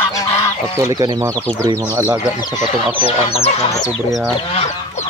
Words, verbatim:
Actually kani mga kapobre, mga alaga ni sa katong ako ang anak ng kapobre ha.